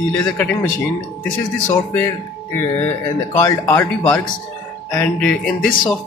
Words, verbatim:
laser cutting machine. This is the software uh, called R D Works, and uh, in this software